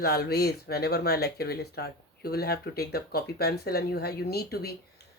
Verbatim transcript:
Always, whenever my lecture will start, you will have to take the copy pencil and you have you need to be